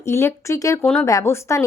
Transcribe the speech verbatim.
ইলেকট্রিকের কোনো ব্যবস্থা নেই।